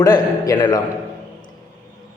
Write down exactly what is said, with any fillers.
கூட எனலாம்.